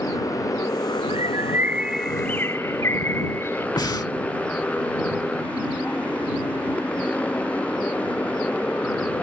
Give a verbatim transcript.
(no speech)